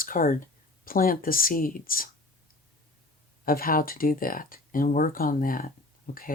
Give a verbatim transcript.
card, plant the seeds of how to do that and work on that, okay?